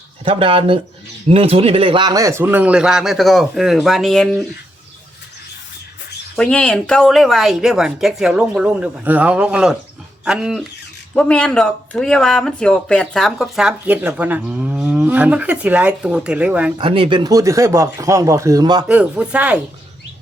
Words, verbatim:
ธรรมดาหนึ่งหนึ่งศูนย์นี่เป็นเลขล่างเลยศูนย์หนึ่งเลขล่างเลยแต่ก็เออบานเนียนไปไงอันเก่าเลยไว้ด้วยบ้านแจ็คเสียวลงบ่ลงด้วยบ้านเออเอาลงกันเลยอันว่าแม่นดอกทุยาว่ามันสิออกแปดสามกับสามเจ็ดแล้วพอนะมันคือสิหลายตัวแต่เลยวางอันนี้เป็นผู้ที่เคยบอกห้องบอกถือมั้ยเออผู้ชาย